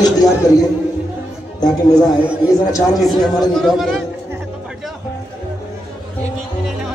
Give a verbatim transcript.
याद करिए ताकि मजा आए। ये जरा चार मिसरे हमारे रिकॉर्ड